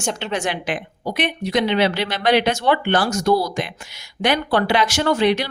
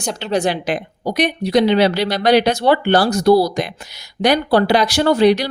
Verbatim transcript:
Receptor present है. Okay, you can remember it as what, lungs दो होते हैं. Then contraction of radial